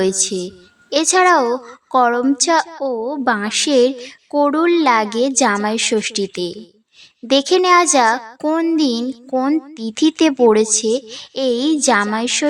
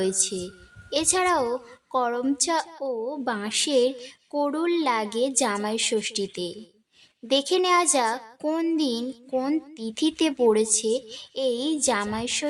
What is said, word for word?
রয়েছে। এছাড়াও করমচা ও বাঁশের কোড়ুল লাগে জামাই ষষ্ঠীতে। দেখে নেওয়া যাক কোন দিন কোন তিথিতে পড়েছে এই জামাই ষষ্ঠী।